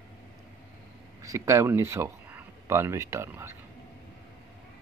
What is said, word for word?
सिक्का है उन्नीस सौ बानवे स्टार मार्क।